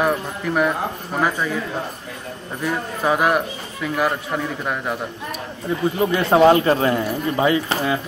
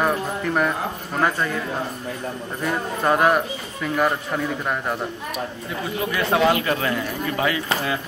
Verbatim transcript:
भक्तिमय होना चाहिए था, अभी ज़्यादा श्रृंगार अच्छा नहीं दिख रहा है ज़्यादा। अरे कुछ लोग ये सवाल कर रहे हैं कि भाई